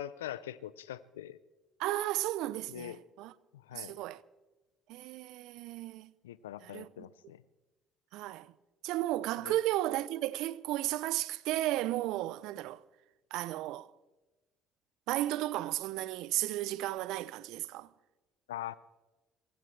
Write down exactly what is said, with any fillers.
から結構近くて。ああ、そうなんですね。あ、はい、すごい。へえ。家から通ってますね。はい。じゃあもう学業だけで結構忙しくて、もう、なんだろう。あの、バイトとかもそんなにする時間はない感じですか？あ